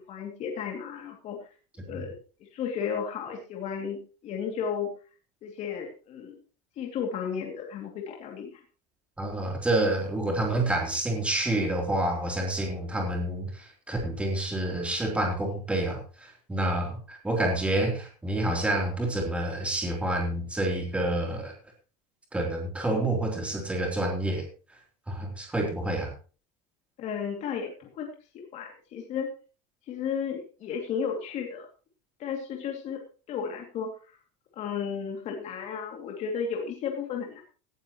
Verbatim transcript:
喜欢写代码，然后呃数学又好，喜欢研究这些嗯技术方面的，他们会比较厉害。啊，这如果他们感兴趣的话，我相信他们肯定是事半功倍啊。那我感觉你好像不怎么喜欢这一个可能科目或者是这个专业啊，会不会啊？嗯，倒也不会不喜欢，其实其实也挺有趣的，但是就是对我来说，嗯，很难啊，我觉得有一些部分很难。